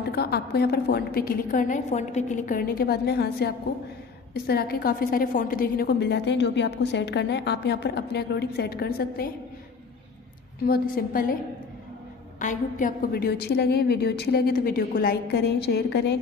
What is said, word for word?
का आपको यहाँ पर फ़ॉन्ट पे क्लिक करना है। फ़ॉन्ट पे क्लिक करने के बाद में यहाँ से आपको इस तरह के काफ़ी सारे फ़ॉन्ट देखने को मिल जाते हैं, जो भी आपको सेट करना है आप यहाँ पर अपने अकॉर्डिंग सेट कर सकते हैं। बहुत ही सिंपल है। आई होप कि आपको वीडियो अच्छी लगे। वीडियो अच्छी लगी तो वीडियो को लाइक करें, शेयर करें।